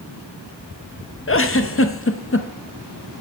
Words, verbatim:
(no speech)